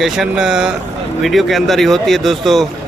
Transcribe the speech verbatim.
Location video के अंदर ही होती है दोस्तों।